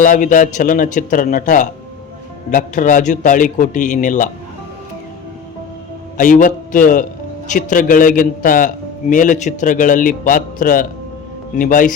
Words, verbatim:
ಕಲಾವಿದ ಚಲನಚಿತ್ರ ನಟ ಡಾಕ್ಟರ್ ರಾಜು ತಾಳಿಕೋಟಿ ಇನ್ನಿಲ್ಲ. ಐವತ್ತು ಚಿತ್ರಗಳಿಗಿಂತ ಮೇಲು ಚಿತ್ರಗಳಲ್ಲಿ ಪಾತ್ರ ನಿಭಾಯಿಸಿ